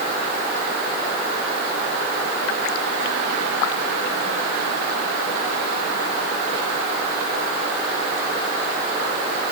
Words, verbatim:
(no speech)